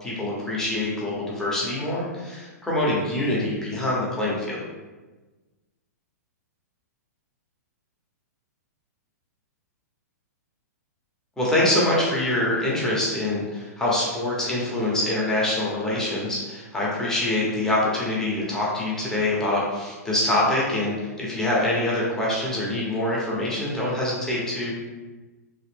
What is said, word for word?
people appreciate global diversity more, promoting unity beyond the playing field. Well, thanks so much for your interest in how sports influence international relations. I appreciate the opportunity to talk to you today about this topic. And if you have any other questions or need more information, don't hesitate to